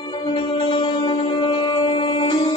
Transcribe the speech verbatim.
(no speech)